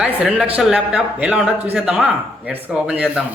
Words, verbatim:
Guys రెండు లక్షల laptop ఎలా ఉండదు చూసేద్దామా? లెట్స్ గో ఓపెన్ చేద్దాం.